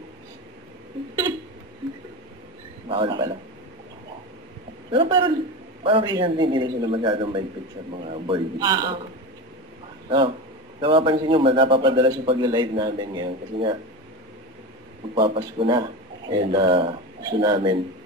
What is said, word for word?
Bawal pala. Pero pero, parang recently hindi na sila masyadong may picture mga boy. Oo. Oo. So, mapansin nyo, napapadala yung pagla-live namin ngayon kasi nga, magpapasko na. And, uh, gusto namin,